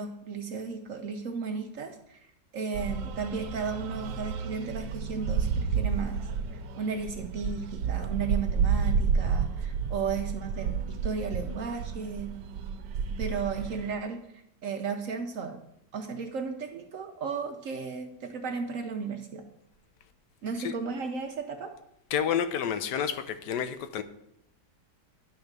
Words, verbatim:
liceos y colegios humanistas, eh, también cada uno, cada estudiante va escogiendo si prefiere más un área científica, un área matemática, o es más de historia, lenguaje, pero en general eh, las opciones son o salir con un técnico o que te preparen para la universidad. No sé sí. cómo es allá esa etapa. Qué bueno que lo mencionas porque aquí en México ten...